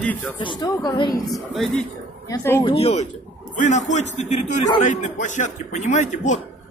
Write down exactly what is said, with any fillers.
Отойдите, да что вы говорите? Отойдите. Не что вы делаете? Вы находитесь на территории строительной площадки, понимаете? Вот.